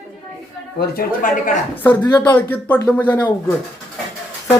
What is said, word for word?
सर्दीच्या टाळकीत पडलं म्हणजे आणि अवघड.